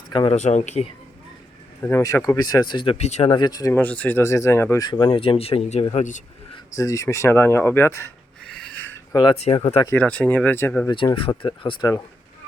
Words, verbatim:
Mrożonki. Będę musiał kupić sobie coś do picia na wieczór i może coś do zjedzenia, bo już chyba nie będziemy dzisiaj nigdzie wychodzić. Zjedliśmy śniadanie, obiad. Kolacji jako takiej raczej nie będzie, bo będziemy w hostelu.